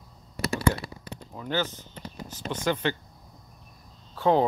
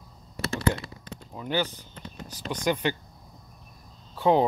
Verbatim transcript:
Okay, on this specific cord,